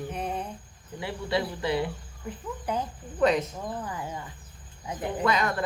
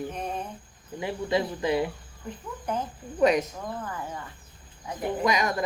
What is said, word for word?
Eh. Ini putih-putih. Wis putih. Wis. Oh, alah. Aja.